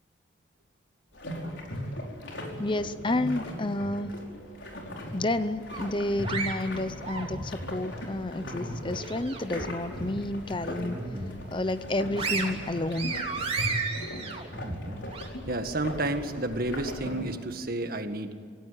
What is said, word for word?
Yes, and uh, then they remind us uh, that support uh, exists. Uh, Strength does not mean carrying uh, like everything alone. Yeah, sometimes the bravest thing is to say, I need